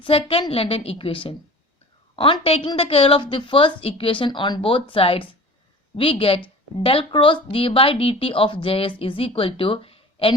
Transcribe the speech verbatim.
second London equation. On taking the curl of the first equation on both sides, we get del cross d by dt of Js is equal to n